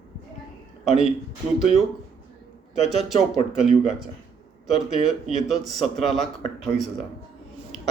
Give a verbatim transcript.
आणि कृतयुग त्याच्या चौपट कलियुगाच्या, तर ते येतं सतरा लाख अठ्ठावीस हजार.